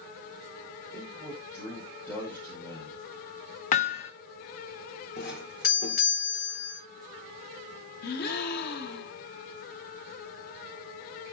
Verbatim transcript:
Think what drink does to men.